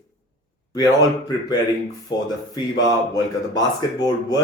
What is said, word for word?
we are all preparing for the FIBA World Cup, the basketball World